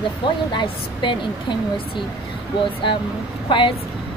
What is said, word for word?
The four years I spent in Kenya University was um, quite